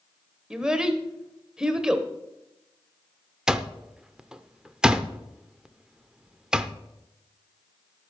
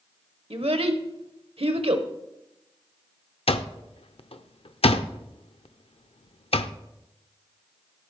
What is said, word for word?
You ready? Here we go.